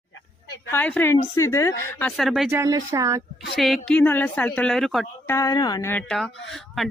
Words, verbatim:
Hi friends, ഇത് അസർബൈജാനിലെ shaky എന്നുള്ള സ്ഥലത്തുള്ള ഒരു കൊട്ടാരമാണ് കേട്ടോ.